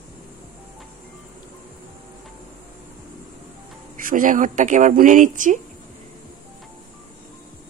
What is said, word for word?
সোজা ঘরটাকে আবার বুনে নিচ্ছি।